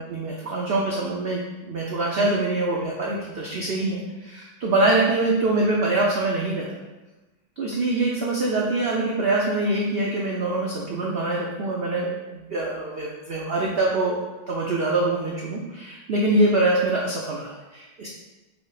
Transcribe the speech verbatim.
अपनी महत्वाकांक्षाओं में सम में महत्वाकांक्षाएँ जो मेरी हैं वो व्यापारिक दृष्टि से ही हैं, तो बनाए रखने में तो मेरे पे पर्याप्त समय नहीं रहता। तो इसलिए ये एक समस्या हो जाती है, हालाँकि प्रयास मैंने यही किया कि मैं इन दोनों में संतुलन बनाए रखूँ और मैंने व्य व्य व्यावहारिकता को तवज्जो ज़्यादा और उन्हें चुनूँ, लेकिन ये प्रयास मेरा असफल रहा है। इस